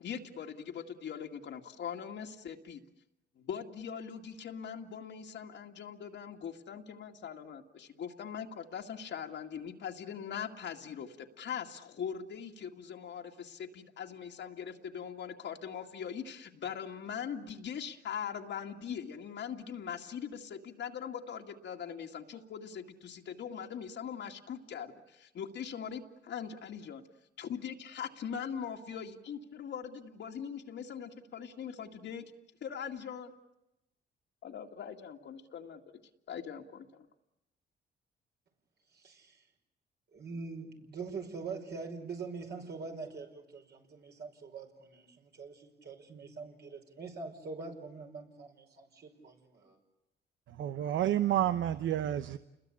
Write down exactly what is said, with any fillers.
یک بار دیگه با تو دیالوگ میکنم خانم سپید. با دیالوگی که من با میسم انجام دادم گفتم که من سلامت باشی، گفتم من کارت دستم شهروندی میپذیره، نپذیرفته. پس خورده ای که روز معارف سپید از میسم گرفته به عنوان کارت مافیایی برای من دیگه شهروندیه. یعنی من دیگه مسیری به سپید ندارم با تارگت دادن میسم، چون خود سپید تو سیت دو اومده میسم رو مشکوک کرده. نکته شماره پنج علی جان، تو دک حتما مافیایی. این چرا وارد بازی نمیشه میسم جان؟ چرا چالش نمیخوای تو دک؟ چرا علی جان؟ حالا رای جمع کن، اشکال نداره که رای جمع کن کم کن. دکتر صحبت کردید، بذار میثم صحبت نکرد. دکتر جان بذار میثم صحبت کنه. شما چالش چالش میثم رو گرفتی. میثم صحبت کن، من بفهم میثم چه بازی کنه. آقای محمدی عزیز